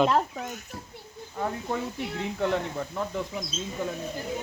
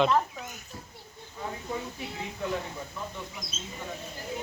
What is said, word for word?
Are we calling green color, but not those one green color?